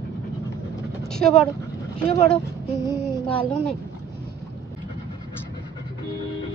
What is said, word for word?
শুয়ে পড়ো শুয়ে পড়ো। হুম ভালো নেই।